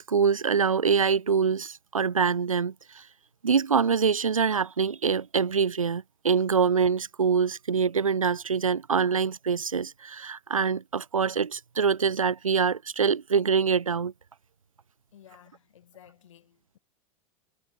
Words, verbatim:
schools allow A I tools or ban them. These conversations are happening ev- everywhere in government, schools, creative industries, and online spaces. And of course, its truth is that we are still figuring it out. Yeah, exactly.